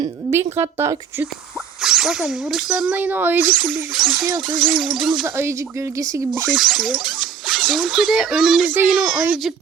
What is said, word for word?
bin kat daha küçük. Bakın vuruşlarında yine ayıcık gibi bir şey atıyor ve vurduğumuzda ayıcık gölgesi gibi bir şey çıkıyor. Ultide önümüzde yine o ayıcık